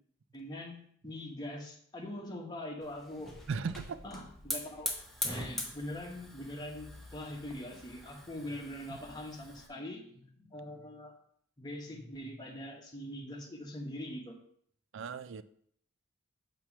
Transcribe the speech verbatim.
dengan migas. Aduh sumpah itu aku ah nggak tahu. Beneran beneran wah itu gila sih. Aku bener-bener nggak paham sama sekali uh, basic daripada si migas itu sendiri gitu. Ah iya.